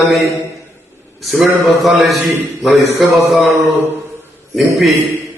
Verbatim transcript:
cement బస్తాలేసి మన ఇసుక బస్తాలలో నింపి